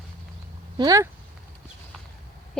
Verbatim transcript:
นะ